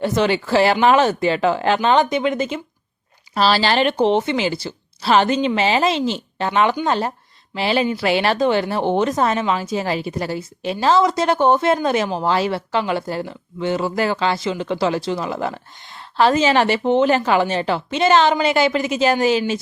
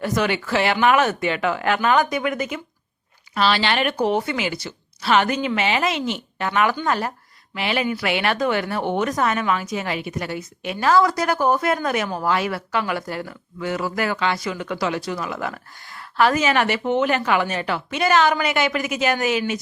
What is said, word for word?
Sorry Ernakulam എത്തി കേട്ടോ. എറണാകുളം എത്തിയപ്പോഴത്തേക്കും ഞാനൊരു കോഫി മേടിച്ചു. അതിഞ്ഞ് മേലെ ഇഞ്ഞി എറണാകുളത്തു നിന്നല്ല, മേലെ ഇനി ട്രെയിനകത്ത് വരുന്ന ഒരു സാധനം വാങ്ങിച്ച് ഞാൻ കഴിക്കത്തില്ല കൈസ്. എന്നാ വൃത്തിയുടെ കോഫി ആയിരുന്നു അറിയാമോ, വായി വെക്കാൻ കൊള്ളത്തിലായിരുന്നു, വെറുതെ കാശ് കൊണ്ട് തൊലച്ചു എന്നുള്ളതാണ്. അത് ഞാൻ അതേപോലെ ഞാൻ കളഞ്ഞു കേട്ടോ. പിന്നെ ഒരു ആറു മണിയൊക്കെ ആയപ്പോഴത്തേക്ക് ഞാൻ എണ്ണി